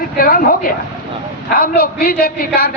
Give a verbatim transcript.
चलन हो गया। हम लोग बीजेपी का